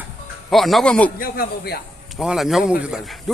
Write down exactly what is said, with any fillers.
ဟောနောက်ဘက်မဟုတ်မြောက်ဘက်မဟုတ်ဗျာဟောလားမြောက်ဘက်မဟုတ်ဖြစ်သွားပြီ